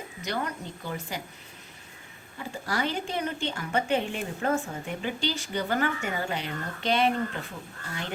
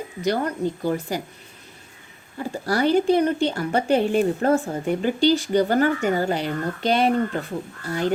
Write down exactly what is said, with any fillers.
John Nicholson. അടുത്ത് ആയിരത്തി എണ്ണൂറ്റി അമ്പത്തി ഏഴിലെ വിപ്ലവ സമയത്ത് ബ്രിട്ടീഷ് ഗവർണർ ജനറൽ ആയിരുന്നു കാനിങ് പ്രഭു. ആയിരത്തി